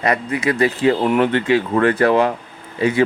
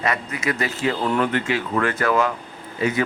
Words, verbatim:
একদিকে দেখিয়ে অন্যদিকে ঘুরে যাওয়া, এই যে